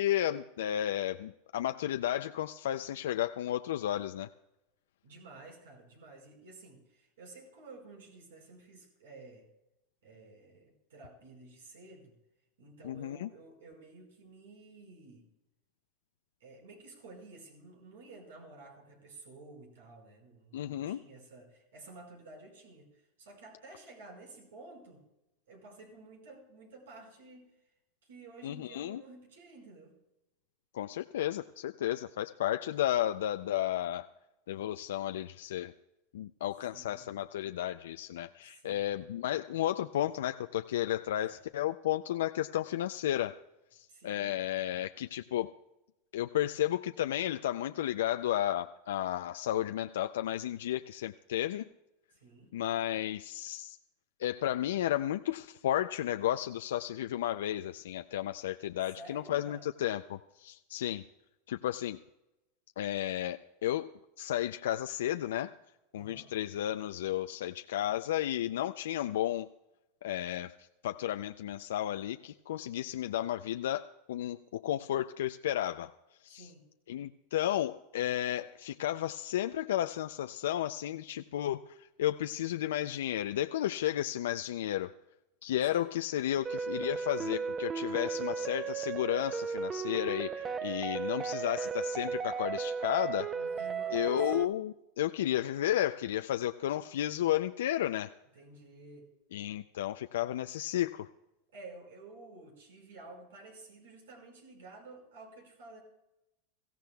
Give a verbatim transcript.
é, a maturidade cons- faz você enxergar com outros olhos, né? Demais, cara, demais. E, e assim, eu sempre, como eu, como eu te disse, né? Sempre fiz é, é, terapia desde cedo. Então eu, Uhum. eu, eu meio que me. É, meio que escolhi, assim, não, não ia namorar qualquer pessoa e tal, né? Não, não- não Uhum. tinha essa, essa maturidade, eu tinha. Só que até chegar nesse ponto, eu passei por muita, muita parte que hoje em dia eu Uhum. não repetiria, entendeu? Com certeza, com certeza. Faz parte da, da, da evolução ali de você alcançar essa Sim, maturidade, isso, né? É, sim, mas um outro ponto, né, que eu toquei ali atrás, que é o ponto na questão financeira. sim. É, que, tipo, eu percebo que também ele está muito ligado à, à saúde mental, tá mais em dia que sempre teve, Sim. mas é, para mim era muito forte o negócio do só se vive uma vez, assim, até uma certa idade, que não Sério, faz muito cara? tempo. Sim, tipo assim, é, eu saí de casa cedo, né? Com vinte e Aham. três anos eu saí de casa e não tinha um bom é, faturamento mensal ali que conseguisse me dar uma vida com o conforto que eu esperava. Sim. Então, é, ficava sempre aquela sensação assim de tipo, eu preciso de mais dinheiro. E daí quando chega esse mais dinheiro, que era o que seria o que iria fazer com que eu tivesse uma certa segurança financeira e, e não precisasse estar sempre com a corda esticada, Viva mais. eu eu queria viver, eu queria fazer o que eu não fiz o ano inteiro, né? Entendi. E então ficava nesse ciclo. É, eu, eu tive algo parecido justamente ligado ao que eu te falei